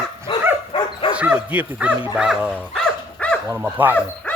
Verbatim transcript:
She was gifted to me by uh, one of my partners.